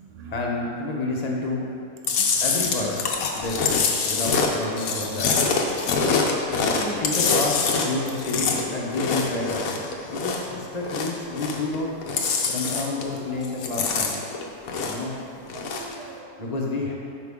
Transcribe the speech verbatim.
and you know, we listen to every word they say without worrying about that. In the past, we used to say and we didn't care about it. Especially we do not run around to play in the classroom, you know, because we